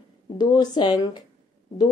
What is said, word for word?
दो शंख, दो